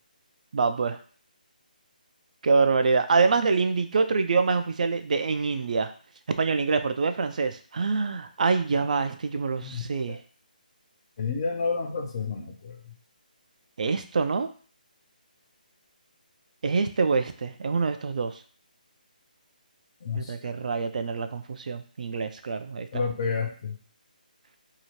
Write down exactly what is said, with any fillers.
Va, pues. Qué barbaridad. Además del hindi, ¿qué otro idioma es oficial de, de- en India? Español, inglés, portugués, francés. ¡Ah! Ay, ya va, este yo me lo sé. En India no hablan francés, no me acuerdo. Esto, ¿no? ¿Es este o este? Es uno de estos dos. No Verdad, sé, qué rabia tener la confusión. Inglés, claro, ahí te está. la pegaste.